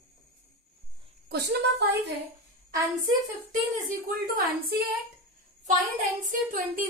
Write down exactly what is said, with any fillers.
question number five है N C fifteen is equal to N C eight, find N C twenty